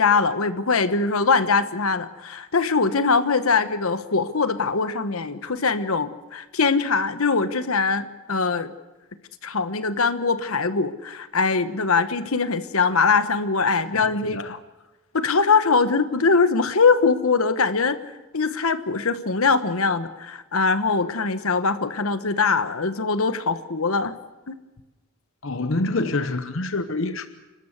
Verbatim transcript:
加了，我也不会就是说乱加其他的。但是我经常会在这个火候的把握上面出现这种偏差，就是我之前呃炒那个干锅排骨，哎，对吧？这一听就很香，麻辣香锅，哎，撂进去一炒，我炒炒炒，我觉得不对，我说怎么黑乎乎的？我感觉那个菜谱是红亮红亮的啊。然后我看了一下，我把火开到最大了，最后都炒糊了。哦，那这个确实可能是一